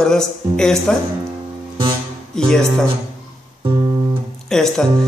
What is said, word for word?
cuerdas esta y esta, esta.